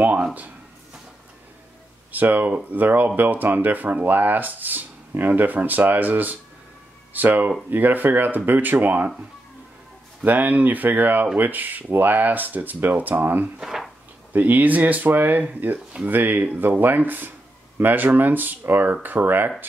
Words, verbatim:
want. So they're all built on different lasts, you know, different sizes. So you got to figure out the boot you want. Then you figure out which last it's built on. The easiest way, the the length measurements are correct